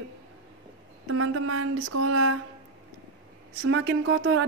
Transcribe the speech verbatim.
teman-teman di sekolah. Semakin kotor